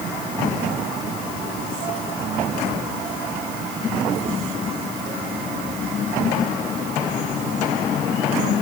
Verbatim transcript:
(no speech)